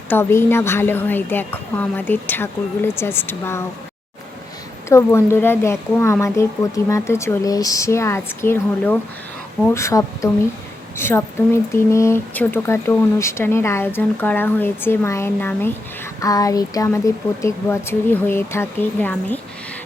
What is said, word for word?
তবেই না ভালো হয়। দেখো আমাদের ঠাকুরগুলো জাস্ট বাও। তো বন্ধুরা দেখো আমাদের প্রতিমা তো চলে এসছে। আজকের হলো ও সপ্তমী। সপ্তমীর দিনে ছোটোখাটো অনুষ্ঠানের আয়োজন করা হয়েছে মায়ের নামে। আর এটা আমাদের প্রত্যেক বছরই হয়ে থাকে গ্রামে।